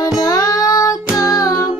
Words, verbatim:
Mama